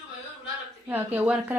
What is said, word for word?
Ya kayak warga